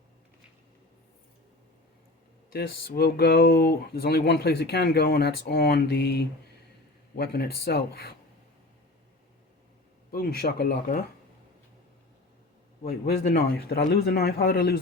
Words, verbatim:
This will go, there's only one place it can go, and that's on the weapon itself. Boom shakalaka. Wait, where's the knife? Did I lose the knife? How did I lose